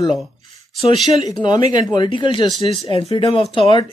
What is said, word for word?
law. Social, economic and political justice and freedom of thought